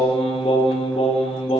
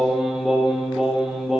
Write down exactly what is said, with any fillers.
Boom, boom, boom, boom.